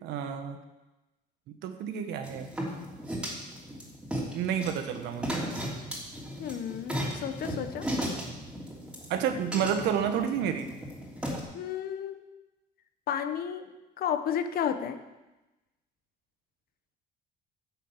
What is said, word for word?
आ, तो फिर ये क्या है नहीं पता चल रहा मुझे। सोचो सोचो। अच्छा मदद करो ना थोड़ी सी मेरी। पानी का ऑपोजिट क्या होता है?